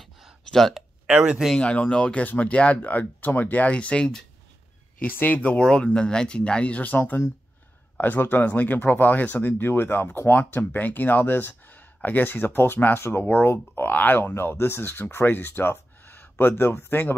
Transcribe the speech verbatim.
He's done everything. I don't know. I guess my dad, I told my dad he saved, he saved the world in the nineteen nineties or something. I just looked on his LinkedIn profile. He had something to do with um, quantum banking, all this. I guess he's a postmaster of the world. I don't know. This is some crazy stuff. But the thing about